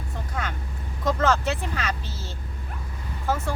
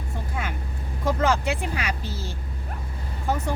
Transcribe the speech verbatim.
สงครามครบรอบเจ็ดสิบห้าปีของสง